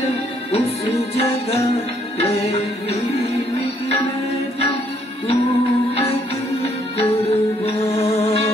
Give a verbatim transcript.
उस जगह तेरी निकले तो तू लगी कुर्बान।